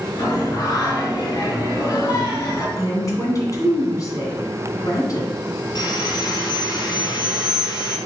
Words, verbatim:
ten twenty-two, you say. Granted.